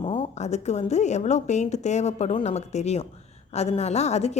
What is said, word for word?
அதுக்கு வந்து எவ்வளோ பெயிண்ட் தேவைப்படும் நமக்கு தெரியும். அதனால் அதுக்கு